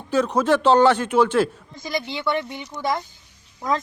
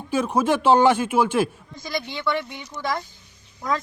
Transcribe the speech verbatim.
খোঁজে তল্লাশি চলছে। ছেলে বিয়ে করে বিলকু দাস।